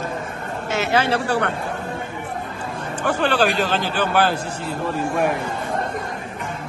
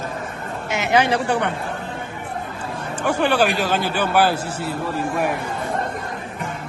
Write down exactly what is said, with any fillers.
Eh, yang aku tahu kan. Oh, solo kami jual kan jual bayar sisi, orang bayar.